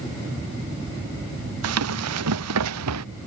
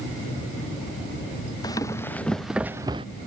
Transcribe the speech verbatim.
(no speech)